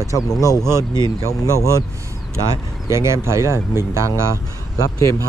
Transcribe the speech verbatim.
trông nó ngầu hơn, nhìn trông ngầu hơn. Đấy, thì anh em thấy là mình đang uh, lắp thêm